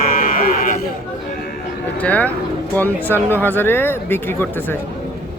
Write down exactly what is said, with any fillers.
এটা পঞ্চান্ন হাজারে বিক্রি করতে চাই।